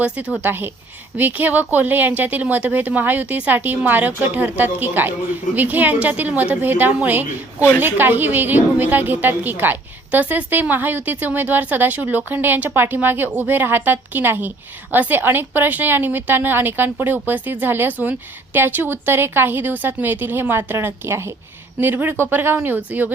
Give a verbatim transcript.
उपस्थित होत आहे। विखे व कोल्हे यांच्यातील मतभेद महायुतीसाठी मारक ठरतात की काय? विखे यांच्यातील मतभेदामुळे कोल्हे काही वेगळी भूमिका घेतात की काय? तसेच ते महायुतीचे उमेदवार सदाशिव लोखंडे यांच्या पाठीमागे उभे राहतात की नाही, असे अनेक प्रश्न या निमित्तानं अनेकांपुढे उपस्थित झाले असून त्याची उत्तरे काही दिवसात मिळतील हे मात्र नक्की आहे। निर्भीड कोपरगाव न्यूज।